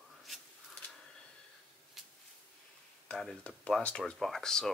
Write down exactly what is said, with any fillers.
that is the Blastoise box. So